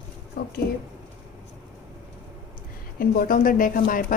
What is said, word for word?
okay in bottom of the deck हमारे पास